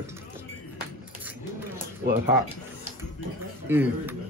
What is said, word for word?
Well, it's hot. Mm.